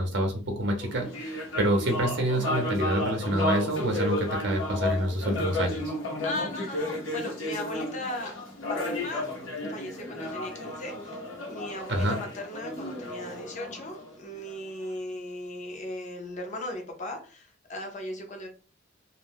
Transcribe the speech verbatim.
estabas un poco más chica, pero, ¿siempre has tenido esa mentalidad relacionado a eso, o es algo que te acaba de pasar en estos últimos años? Ah, no, no. Bueno, mi abuelita paterna falleció cuando yo tenía quince, mi abuelita Ajá. materna cuando tenía dieciocho, mi el hermano de mi papá, ah, falleció cuando